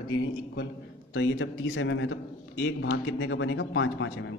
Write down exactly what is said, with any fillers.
दिए हैं इक्वल, तो ये जब तीस एम एम है तो एक भाग कितने का बनेगा, पाँच पाँच एम एम